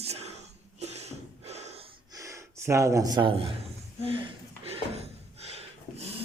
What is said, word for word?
Sağdan sağdan.